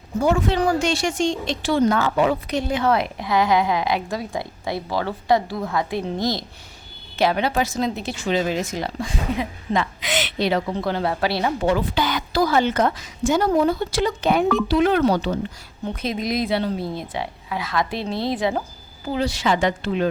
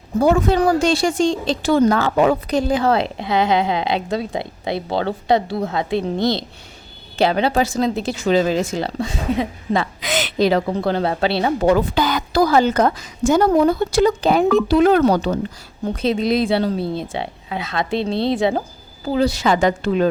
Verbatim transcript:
বরফের মধ্যে এসেছি, একটু না বরফ খেললে হয়? হ্যাঁ হ্যাঁ হ্যাঁ একদমই তাই। তাই বরফটা দু হাতে নিয়ে ক্যামেরা পার্সনের দিকে ছুঁড়ে বেড়েছিলাম। না, এরকম কোনো ব্যাপারই না। বরফটা এত হালকা যেন মনে হচ্ছিল ক্যান্ডি তুলোর মতন, মুখে দিলেই যেন মিঙে যায়, আর হাতে নিয়েই যেন পুরো সাদা তুলোর